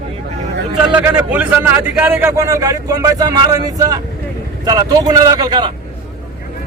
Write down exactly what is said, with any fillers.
उचललं का नाही? पोलिसांना अधिकार आहे का कोणाला गाडीत कोंबायचा मारहाणीचा? चला तो गुन्हा दाखल करा.